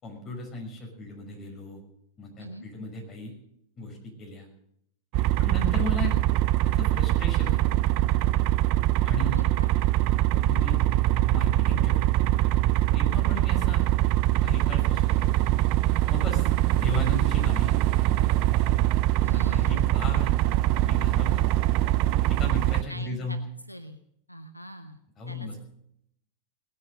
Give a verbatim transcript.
Computer सायन्सच्या फील्डमध्ये गेलो. मग त्या फील्डमध्ये काही गोष्टी केल्या. पण नंतर मला त्याचं फ्रस्ट्रेशन आलं. आणि मी मार्केटिंगच्या तेव्हा पण मी असा काही काळपासून मग बस देवानंदची नावं आता ही कार मी घालवलं. एका मित्राच्या घरी जाऊन जाऊन बसलो.